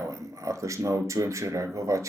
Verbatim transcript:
A też nauczyłem się reagować